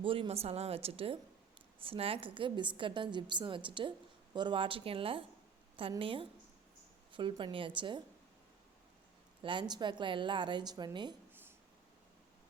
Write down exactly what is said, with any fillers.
பூரி மசாலா வச்சுட்டு ஸ்நாக்குக்கு பிஸ்கட்டும் ஜிப்ஸும் வச்சுட்டு ஒரு வாட்டர் கேனில் தண்ணியும் ஃபுல் பண்ணியாச்சு. லன்ச் பேக்கில் எல்லாம் அரேஞ்ச் பண்ணி